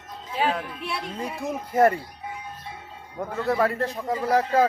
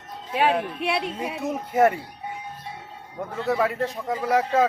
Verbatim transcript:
মিতুল খেয়ারি ভদ্রলোকের বাড়িতে সকালবেলা একটা